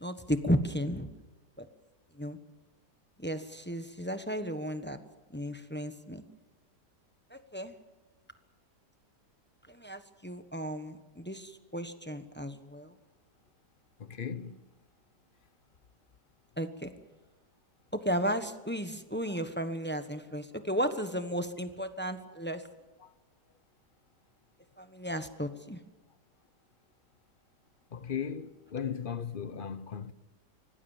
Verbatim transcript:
not the cooking, but you know, yes, she's she's actually the one that you know, influenced me. Okay, let me ask you um this question as well. Okay. Okay. Okay, I've asked who is who in your family has influenced. Okay, what is the most important lesson your family has taught you? Okay. When it comes to um, con-